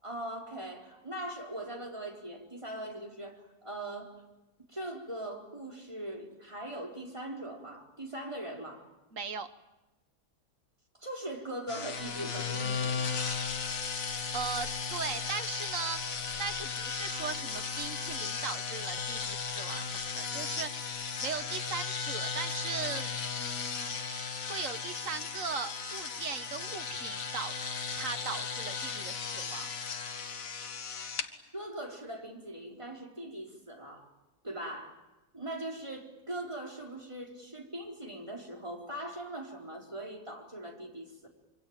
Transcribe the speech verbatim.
OK，那是我再问个问题，第三个问题就是，呃，这个故事还有第三者吗？第三个人吗？没有。就是哥哥和弟弟和弟弟。呃，对，但是呢，但是不是说什么兵器领导致了弟弟死亡什么的，就是没有第三者，但是会有第三个物件一个物品导它导致了弟弟的死亡。哥哥吃了冰激凌，但是弟弟死了，对吧？那就是哥哥是不是吃冰淇淋的时候发生了什么，所以导致了弟弟死？